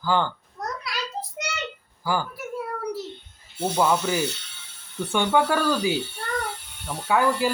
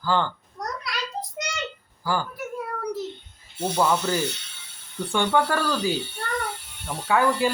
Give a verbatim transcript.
हा हा ओ बापरे, तू स्वयंपाक करत होती, मग काय केलं?